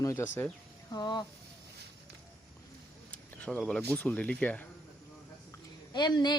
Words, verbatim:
হইতাছে হ্যাঁ সকালবেলা গোসল দিলি কে এমনি